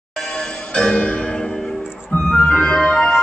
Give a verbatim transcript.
(no speech)